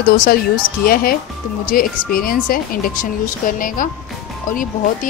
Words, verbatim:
दो साल यूज़ किया है तो मुझे एक्सपीरियंस है इंडक्शन यूज़ करने का और ये बहुत ही